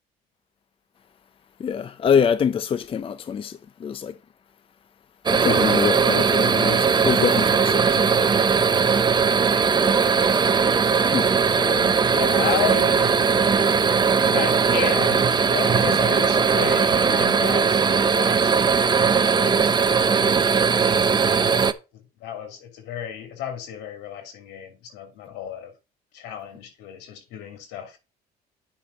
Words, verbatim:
Yeah, I, yeah, I think the Switch came out twenty. It was like it was definitely twenty seventeen. That was it's a very it's obviously a very relaxing game. It's not not a whole lot of challenge to it. It's just doing stuff